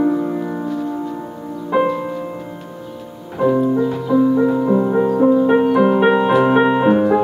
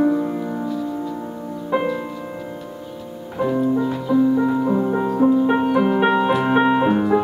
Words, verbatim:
(no speech)